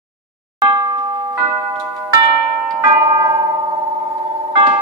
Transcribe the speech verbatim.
(no speech)